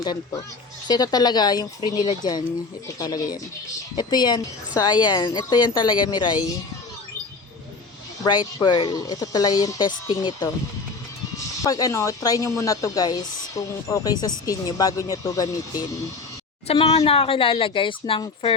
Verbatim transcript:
Ganito. So, ito talaga, yung free nila dyan. Ito talaga yan. Ito yan. So, ayan. Ito yan talaga, Mirai. Bright Pearl. Ito talaga yung testing nito. Pag ano, try nyo muna to guys. Kung okay sa skin nyo, bago nyo to gamitin. Sa mga nakakilala guys, ng Fair